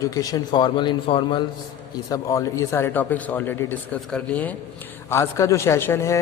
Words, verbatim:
Education formal informal ये सब all ये सारे टॉपिक्स ऑलरेडी डिस्कस कर लिए हैं। आज का जो सेशन है